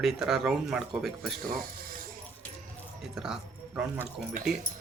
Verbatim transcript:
ಈ ಥರ ರೌಂಡ್ ಮಾಡ್ಕೋಬೇಕು. ಫಸ್ಟು ಈ ಥರ ರೌಂಡ್ ಮಾಡ್ಕೊಂಬಿಟ್ಟು